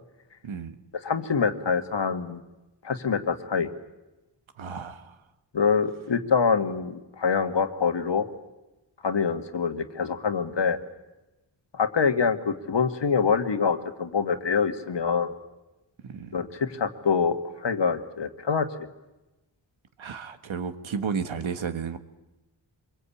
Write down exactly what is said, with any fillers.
음. 삼십 미터에서 한 팔십 미터 사이를 아. 일정한 방향과 거리로 가는 연습을 이제 계속 하는데, 아까 얘기한 그 기본 스윙의 원리가 어쨌든 몸에 배어 있으면 음. 그런 칩샷도 하기가 이제 편하지. 아, 결국 기본이 잘 돼 있어야 되는 거.